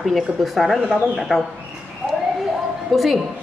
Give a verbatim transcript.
Punya kebesaran atau abang tak tahu. Pusing.